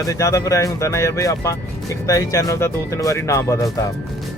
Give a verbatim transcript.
ਤੇ ਜਾਂ ਤਾਂ ਫਿਰ ਐਂ ਹੁੰਦਾ ਨਾ ਯਾਰ ਬਈ ਆਪਾਂ ਇੱਕ ਤਾਂ ਇਹ ਚੈਨਲ ਦਾ ਦੋ ਤਿੰਨ ਵਾਰੀ ਨਾਮ ਬਦਲਤਾ